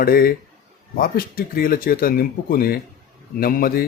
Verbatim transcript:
నాడే పాపిష్టి క్రియల చేత నింపుకుని నెమ్మది